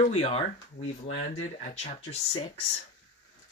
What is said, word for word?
Here we are. We've landed at chapter six.